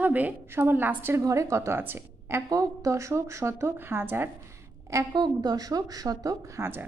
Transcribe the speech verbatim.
হবে সবার লাস্টের ঘরে কত আছে, একক, দশক, শতক, হাজার, একক, দশক, শতক, হাজার।